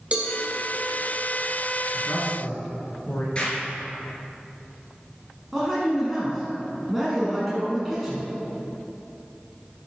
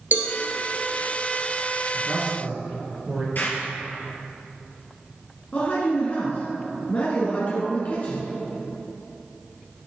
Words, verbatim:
That's uh, worrying. I'll hide you in the house. Maddie will hide you over in the kitchen.